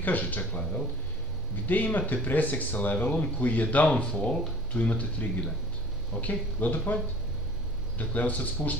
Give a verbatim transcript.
Kaže check level, gde imate presek sa levelom koji je downfold, tu imate trigger event. Ok, got the point? Dakle, evo sad spuštam